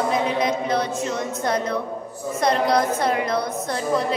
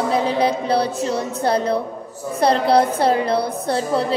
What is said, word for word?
Nalilek lo chiun salo, sarga sarlo, sor